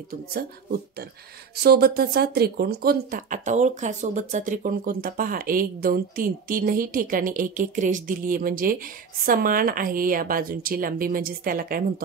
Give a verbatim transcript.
तुमचं उत्तर. सोबतचा त्रिकोण कोणता? आता ओळखा सोबतचा त्रिकोण कोणता. पहा एक दोन तीन तीनही ठिकाणी एक एक रेष दिली आहे म्हणजे समान आहे या बाजूंची लांबी, म्हणजेच त्याला काय म्हणतो